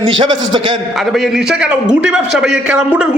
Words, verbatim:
নিশা বেচছিস তো কেন? আরে ভাইয়া নিশা কেন, গুটি ব্যবসা ভাইয়া, ক্যারাম বোর্ডের